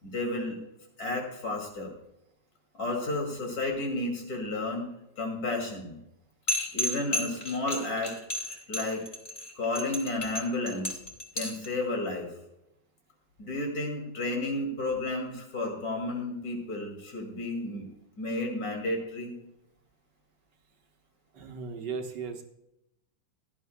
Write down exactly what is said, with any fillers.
they will act faster. Also, society needs to learn compassion. Even a small act like calling an ambulance can save a life. Do you think training programs for common people should be made mandatory? Uh, yes, yes.